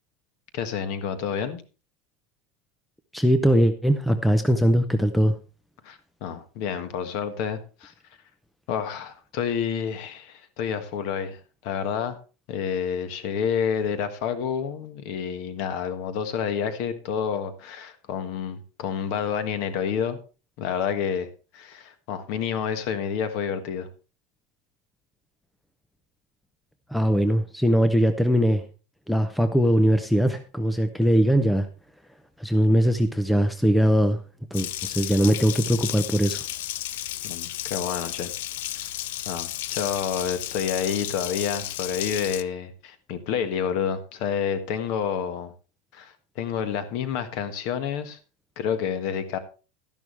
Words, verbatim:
¿Qué haces, Nico? ¿Todo bien? Sí, todo bien. Acá descansando. ¿Qué tal todo? No, bien, por suerte. Oh, estoy, estoy a full hoy, la verdad. Eh, llegué de la facu y nada, como dos horas de viaje, todo con, con Bad Bunny en el oído. La verdad que, oh, mínimo eso de mi día fue divertido. Ah, bueno. Si no, yo ya terminé la facu o universidad, como sea que le digan, ya hace unos mesecitos ya estoy graduado. Entonces ya no me tengo que preocupar por eso. Mm, qué bueno, che. No, yo estoy ahí todavía, sobrevive mi playlist, boludo. O sea, tengo, tengo las mismas canciones, creo que desde